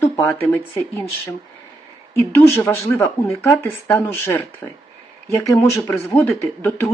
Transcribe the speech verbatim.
поступатиметься іншим. І дуже важливо уникати стану жертви, яке може призводити до труднощів.